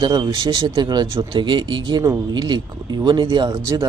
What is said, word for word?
ಇದರ ವಿಶೇಷತೆಗಳ ಜೊತೆಗೆ ಈಗೇನು ಇಲ್ಲಿ ಯುವ ನಿಧಿ ಅರ್ಜಿದಾರ